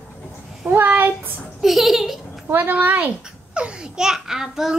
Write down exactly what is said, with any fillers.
What? What am I? Yeah, apple.